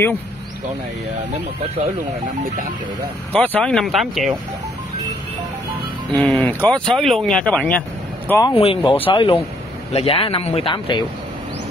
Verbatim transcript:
Nhiêu? Con này nếu mà có sới luôn là năm mươi tám triệu đó. Có sới năm mươi tám triệu. Ừ, có sới luôn nha các bạn nha. Có nguyên bộ sới luôn là giá năm mươi tám triệu.